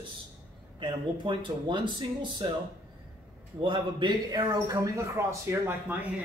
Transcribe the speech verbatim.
And we'll point to one single cell. We'll have a big arrow coming across here like my hand.